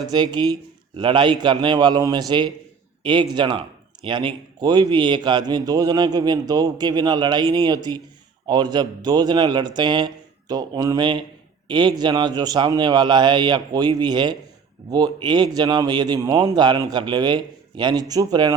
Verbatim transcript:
कि लड़ाई करने वालों में से एक जना, यानी कोई भी एक आदमी, दो जने के बिना दो के बिना लड़ाई नहीं होती, और जब दो जने लड़ते हैं तो उनमें एक जना जो सामने वाला है या कोई भी है वो एक जना यदि मौन धारण कर लेवे, यानी चुप रहना